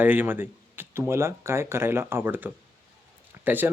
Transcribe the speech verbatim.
याच्यामध्ये की तुम्हाला काय करायला आवडतं. त्याच्या